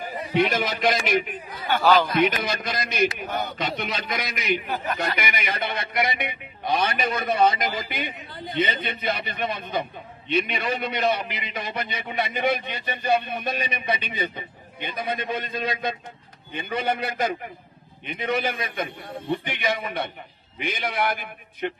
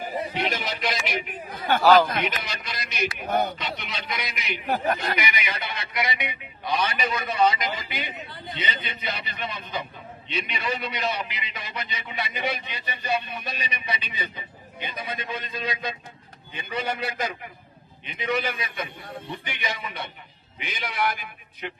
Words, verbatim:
పీటలు పట్టుకోరండి, పీటలు పట్టుకోరండి, కత్తులు పట్టుకోరండి, కట్టైన ఏటలు పట్టుకోరండి. ఆడనే కొడతాం, ఆడనే కొట్టి జిహెచ్ఎంసీ ఆఫీస్ లో పంచుతాం. ఎన్ని రోజులు మీరు మీరు ఇట్లా ఓపెన్ చేయకుండా అన్ని రోజులు జిహెచ్ఎంసీ ఆఫీస్ ముందరనే మేము కటింగ్ చేస్తాం. ఎంతమంది పోలీసులు పెడతారు? ఎన్ని రోజులు అని పెడతారు? ఎన్ని రోజులు పెడతారు? బుద్ధికి అనుకుంటారు. వేల వ్యాధి